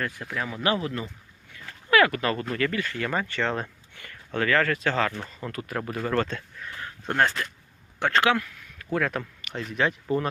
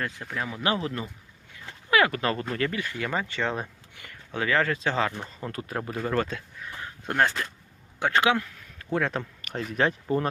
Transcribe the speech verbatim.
Це прямо на одну. Ну як на одну, є більше, є менше, але, але в'яжеться гарно. Вон тут треба буде вирвати, занести качкам, курятам, хай з'їдять, бо у нас